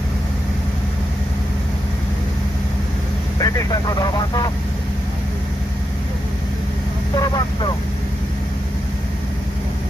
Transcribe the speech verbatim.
British centro dall'avanzo. Dall'avanzo.